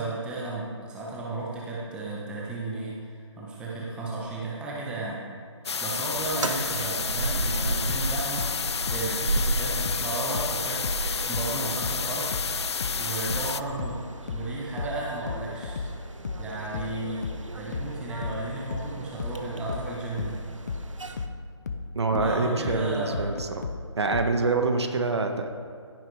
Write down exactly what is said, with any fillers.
وقتها ساعتها لما رحت كانت تلاتين جنيه، انا مش فاكر خمسة وعشرين، كانت حاجه كده يعني. بس هو ده بقى عرفت بقى تمام المهندسين بقى الشركات مش حراره وكانت مبرمجه تحت الارض وطبعا وريحه بقى ما اقولكش يعني. الريموت هناك لو عايزين يحطوا مش هتروح هتروح الجيم. هو دي مشكله بالنسبه لي الصراحه، يعني انا بالنسبه لي برضه مشكله